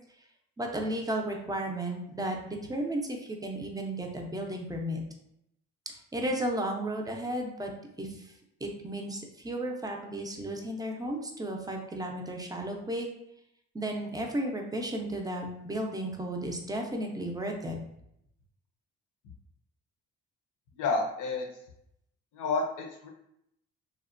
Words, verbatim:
but a legal requirement that determines if you can even get a building permit. It is a long road ahead, but if it means fewer families losing their homes to a five kilometer shallow quake, then every revision to that building code is definitely worth it. Yeah, it's you know what? It's